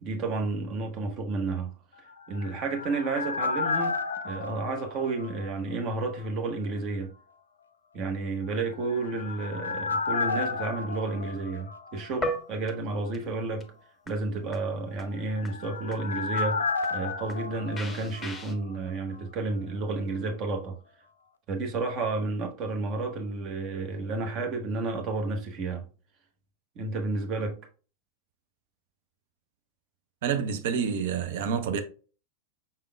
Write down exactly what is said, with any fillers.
دي طبعًا نقطة مفروغ منها. إن الحاجة التانية اللي عايز أتعلمها آآ عايز أقوي م يعني إيه مهاراتي في اللغة الإنجليزية. يعني بالاقي كل ال كل الناس بتتعامل باللغة الإنجليزية، في الشغل آجي أقدم على وظيفة يقول لك لازم تبقى يعني إيه مستواك في اللغة الإنجليزية آآ قوي جدًا، إذا ما كانش يكون يعني بتتكلم اللغة الإنجليزية بطلاقة. فدي صراحة من أكتر المهارات ال اللي أنا حابب إن أنا أطوّر نفسي فيها. أنت بالنسبة لك؟ أنا بالنسبة لي آه، يعني أنا طبيعتي